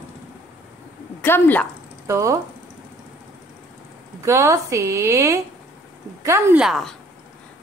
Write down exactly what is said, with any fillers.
गमला, तो ग से गमला।